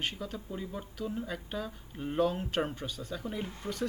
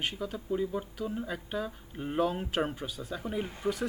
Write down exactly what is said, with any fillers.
মানসিকতা পরিবর্তন একটা লং টার্ম প্রসেস। এখন এই প্রসেস